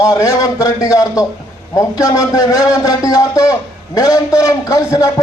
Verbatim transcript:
ఆ రేవంత్ రెడ్డి గారితో ముఖ్యమంత్రి రేవంత్ రెడ్డి గారితో నిరంతరం కలిసినప్పుడు